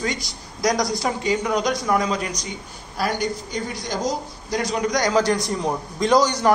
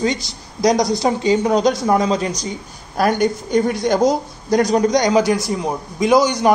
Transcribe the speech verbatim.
switch, then the system came to know that it's non-emergency, and if if it is above, then it's going to be the emergency mode. Below is not